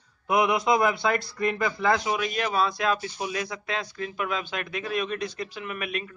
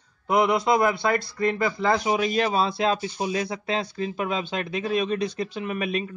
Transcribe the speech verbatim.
तो दोस्तों website screen पे फ्लैश हो रही है, वहां से आप इसको ले सकते हैं। स्क्रीन पर वेबसाइट दिख रही होगी, डिस्क्रिप्शन में मैं लिंक